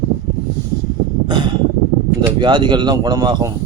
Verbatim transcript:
இந்த வியாதிகள்லாம் குணமாகும்.